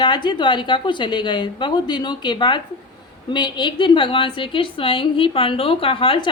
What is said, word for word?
राज्य द्वारिका को चले गए। बहुत दिनों के बाद में एक दिन भगवान श्री कृष्ण स्वयं ही पांडवों का हाल